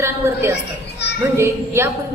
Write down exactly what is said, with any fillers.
वरती असतात. म्हणजे या